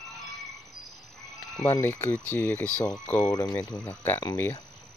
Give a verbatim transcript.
Ban lấy cử chỉ cái sò cầu là miền Trung là cạm mía.